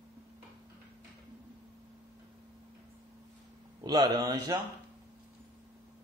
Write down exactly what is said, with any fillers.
o laranja,